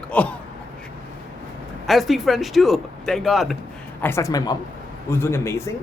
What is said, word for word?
Oh, I speak French too. Thank God. I talked to my mom, who's doing amazing.